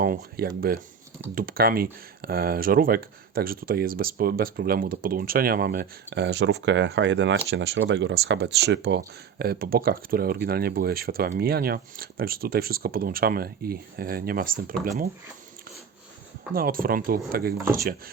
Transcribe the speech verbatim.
jakby dupkami żarówek, także tutaj jest bez, bez problemu do podłączenia. Mamy żarówkę H jedenaście na środek oraz H B trzy po, po bokach, które oryginalnie były światłami mijania, także tutaj wszystko podłączamy i nie ma z tym problemu. No, od frontu, tak jak widzicie,